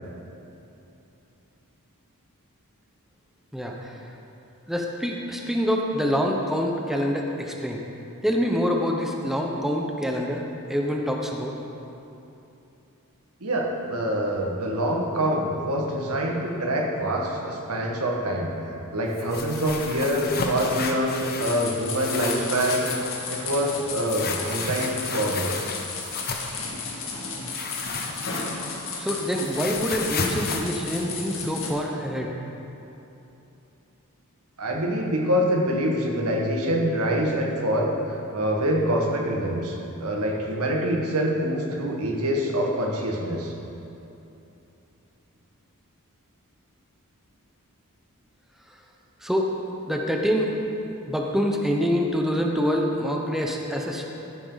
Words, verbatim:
Yeah. The speak, speaking of the long count calendar, explain. Tell me more about this long count calendar everyone talks about. Yeah, uh, the long count was designed to track vast spans of time, like thousands of years or beyond a human lifespan. It was uh, designed for this. So then, why would an ancient civilization think so far ahead? I believe because they believed civilization rise and fall uh, were cosmic rhythms, uh, like humanity itself moves through ages of consciousness. So the thirteen Baktuns ending in two thousand twelve marked as, as a